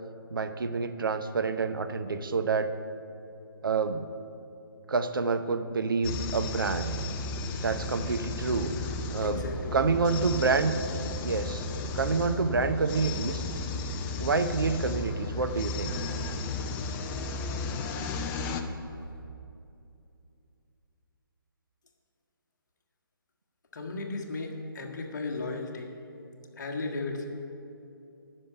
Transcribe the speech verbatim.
by keeping it transparent and authentic so that a customer could believe a brand. That's completely true. Uh, coming on to brand, yes, coming on to brand communities. Why create communities? What do you think? Communities may amplify loyalty. Harley Davidson